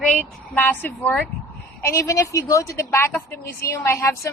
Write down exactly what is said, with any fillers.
Great, massive work. And even if you go to the back of the museum, I have some